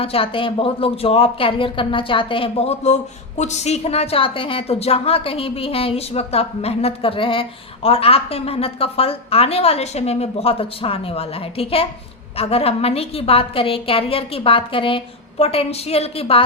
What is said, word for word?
चाहते हैं, बहुत लोग जॉब कैरियर करना चाहते हैं, बहुत लोग कुछ सीखना चाहते हैं। तो जहाँ कहीं भी हैं इस वक्त आप मेहनत कर रहे हैं और आपके मेहनत का फल आने वाले समय में बहुत अच्छा आने वाला है। ठीक है, अगर हम मनी की बात करें, कैरियर की बात करें, पोटेंशियल की बात